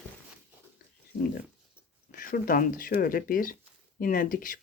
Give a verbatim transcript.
Şimdi şuradan da şöyle bir yine dikiş